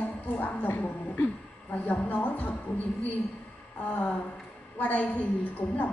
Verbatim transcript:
thu âm đồng bộ và giọng nói thật của diễn viên. À, qua đây thì cũng là